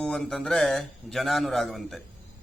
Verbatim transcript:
ಅಂತಂದ್ರೆ ಜನಾನುರಾಗವಂತೆ.